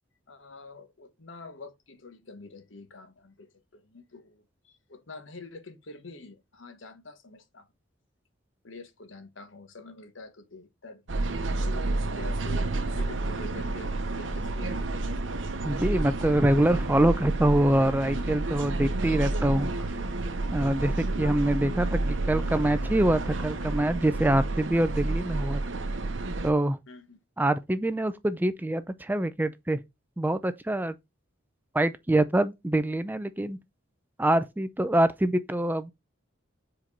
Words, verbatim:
अ, उतना वक्त की थोड़ी कमी रहती है काम धाम के चक्कर में, तो उतना नहीं, लेकिन फिर भी हाँ जानता समझता हूँ, प्लेयर्स को जानता हूँ, समय मिलता है तो देखता जी, मैं तो रेगुलर फॉलो करता हूँ और आईपीएल तो देखते ही रहता हूँ। जैसे कि हमने देखा था कि कल का मैच ही हुआ था, कल का मैच जैसे आरसीबी और दिल्ली में हुआ था, तो हूँ। आरसीबी ने उसको जीत लिया था छह विकेट से। बहुत अच्छा फाइट किया था दिल्ली ने, लेकिन आरसी तो आरसीबी तो अब